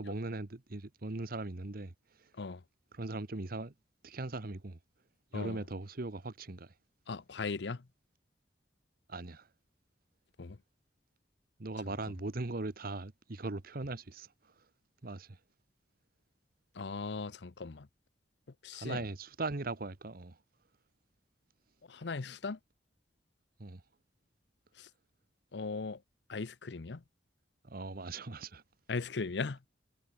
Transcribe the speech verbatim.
먹는 애들 먹는 사람이 있는데 어. 그런 사람 좀 이상 특이한 사람이고 여름에 어. 더 수요가 확 증가해. 아 과일이야? 아니야. 어? 너가 잠깐. 말한 모든 거를 다 이걸로 표현할 수 있어. 맛을. 아 잠깐만. 혹시 하나의 수단이라고 할까? 어. 하나의 수단? 어. 어 아이스크림이야? 어 맞아 맞아. 아이스크림이야?